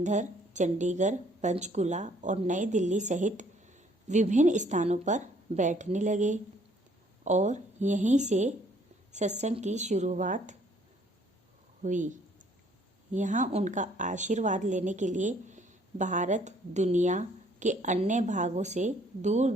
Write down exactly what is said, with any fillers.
जलंधर, चंडीगढ़, पंचकुला और नई दिल्ली सहित विभिन्न स्थानों पर बैठने लगे और यहीं से सत्संग की शुरुआत हुई। यहाँ उनका आशीर्वाद लेने के लिए भारत दुनिया के अन्य भागों से दूर